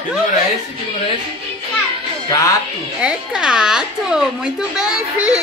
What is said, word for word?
Que número é esse? Que número é esse? Cato. É Cato. Muito bem, filho.